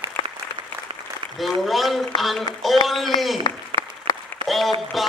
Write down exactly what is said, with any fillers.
the one and only Oba